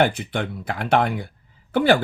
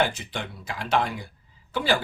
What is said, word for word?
係絕對唔簡單嘅。咁尤